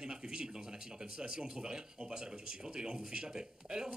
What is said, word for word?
Des marques visibles dans un accident comme ça, si on ne trouve rien, on passe à la voiture suivante et on vous fiche la paix. Alors